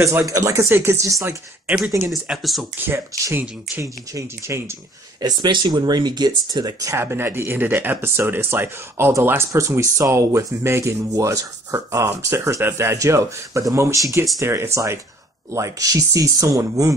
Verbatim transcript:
Because like, like I said, because just like everything in this episode kept changing, changing, changing, changing. Especially when Raimi gets to the cabin at the end of the episode, it's like, oh, the last person we saw with Megan was her, um, her stepdad Joe. But the moment she gets there, it's like, like she sees someone wounded.